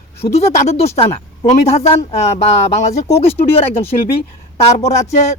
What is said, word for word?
শুধু যে তাদের দোষ তা না, প্রমিত হাসান বা বাংলাদেশের কোক স্টুডিওর একজন শিল্পী, তারপর আছে